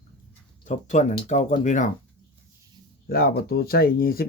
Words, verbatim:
ทบทวนอันเก่าก่อนพี่น้องลาวประตูใช้ยี่สิบ